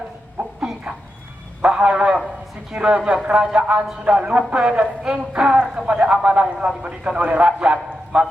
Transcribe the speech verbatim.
buktikan bahwa sekiranya kerajaan sudah lupa dan ingkar kepada amanah yang telah diberikan oleh rakyat,